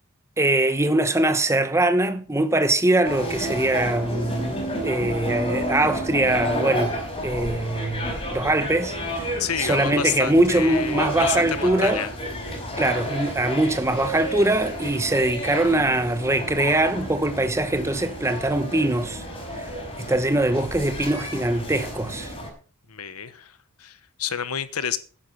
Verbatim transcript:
eh, y es una zona serrana muy parecida a lo que sería eh, Austria, bueno, eh, los Alpes, Sí, como solamente que a mucho bastante, más baja bastante altura, montaña. claro, a mucha más baja altura, y se dedicaron a recrear un poco el paisaje, entonces plantaron pinos, está lleno de bosques de pinos gigantescos. Ve, suena muy interesante.